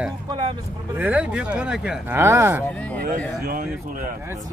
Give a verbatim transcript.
Qolamiz bir-birimizni. Ey, dehqon aka. Ha. Ziyonni so'rayapti.